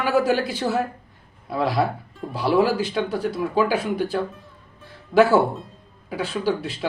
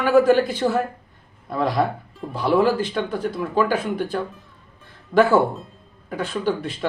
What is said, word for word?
অনুগত হলে কিছু হয়? আবার হ্যাঁ, খুব ভালো ভালো দৃষ্টান্ত আছে, তোমরা কোনটা শুনতে চাও? দেখো, একটা সুন্দর দৃষ্টান্ত